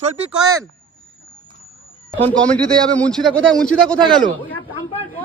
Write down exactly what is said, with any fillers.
শৈল্পিক কয়েন। এখন কমিটিতে যাবে। মুন্সিদা কোথায়? মুন্সিদা কোথায় গেল?